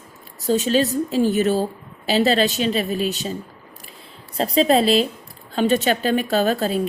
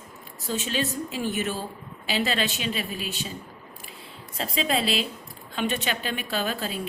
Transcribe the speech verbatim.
Socialism in Europe and the Russian revolution. सबसे पहले हम जो चैप्टर में कवर करेंगे